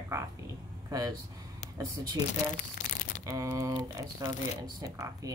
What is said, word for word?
coffee because it's the cheapest, and I still do instant coffee.